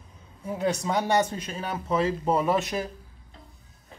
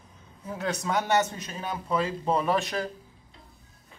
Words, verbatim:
این قسمت نصب میشه، اینم پای بالاشه.